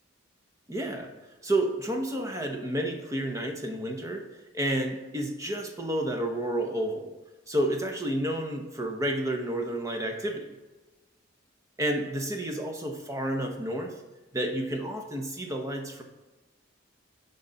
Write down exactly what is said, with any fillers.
Yeah. So Tromso had many clear nights in winter and is just below that auroral oval. So it's actually known for regular northern light activity. And the city is also far enough north that you can often see the lights from